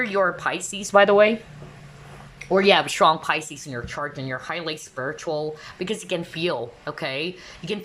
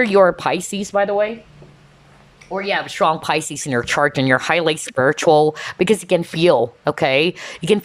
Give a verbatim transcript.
you're a Pisces, by the way, or you have strong Pisces in your chart and you're highly spiritual, because you can feel, okay? You can